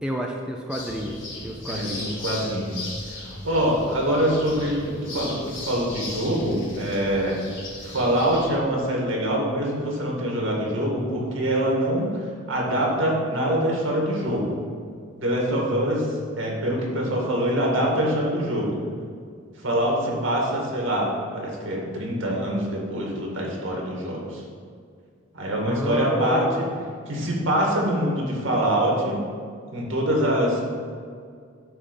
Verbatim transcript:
Eu acho que tem os quadrinhos. Tem os quadrinhos. quadrinhos. Ó, oh, agora sobre o que tu falou de jogo, é, Fallout é uma série legal, mesmo que você não tenha jogado o jogo, porque ela não adapta nada da história do jogo. The Last of Us, é, pelo que o pessoal falou, ele adapta a história do jogo. Fallout se passa, sei lá, parece que é trinta anos depois do, da história dos jogos. Aí é uma história à parte que se passa no mundo de Fallout, com todas as